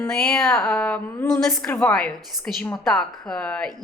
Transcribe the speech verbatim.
не, ну, не скривають, скажімо так.